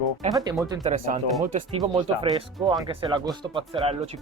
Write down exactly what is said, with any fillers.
E infatti è molto interessante, molto, molto estivo, molto fresco, anche se l'agosto pazzerello ci